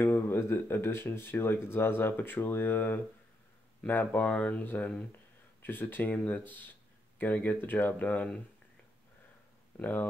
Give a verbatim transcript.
Additions to like Zaza Pachulia, Matt Barnes, and just a team that's gonna get the job done. Now